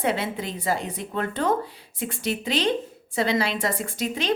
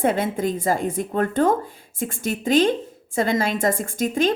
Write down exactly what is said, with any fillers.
seven threes is equal to sixty-three. seven nines are sixty-three.